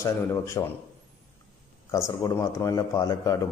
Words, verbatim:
ന്യൂനപക്ഷമാണ്. കാസർഗോഡ് മാത്രമല്ല പാലക്കാടും